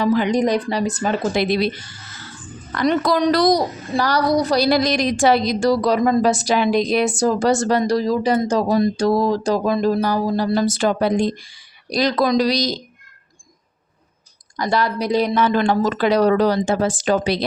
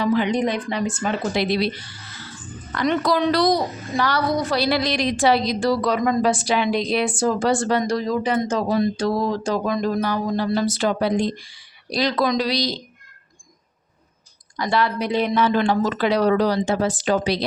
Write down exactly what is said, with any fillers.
ನಮ್ಮ ಹಳ್ಳಿ ಲೈಫ್ನ ಮಿಸ್ ಮಾಡ್ಕೋತಾ ಇದ್ದೀವಿ ಅಂದ್ಕೊಂಡು ನಾವು ಫೈನಲಿ ರೀಚ್ ಆಗಿದ್ದು ಗೌರ್ಮೆಂಟ್ ಬಸ್ ಸ್ಟ್ಯಾಂಡಿಗೆ. ಸೊ ಬಸ್ ಬಂದು ಯೂ ಟರ್ನ್ ತೊಗೊಂತು ತೊಗೊಂಡು ನಾವು ನಮ್ಮ ನಮ್ಮ ಸ್ಟಾಪಲ್ಲಿ ಇಳ್ಕೊಂಡ್ವಿ. ಅದಾದಮೇಲೆ ನಾನು ನಮ್ಮೂರ ಕಡೆ ಹೊರಡು ಅಂತ ಬಸ್ ಸ್ಟಾಪಿಗೆ